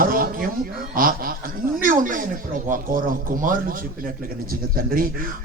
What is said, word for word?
ఆరోగ్యం అన్ని ఉన్నాయని ప్రభువా కోరం కుమారులు చెప్పినట్లుగా నిజంగా తండ్రి